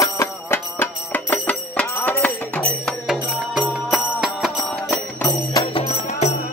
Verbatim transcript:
(no speech)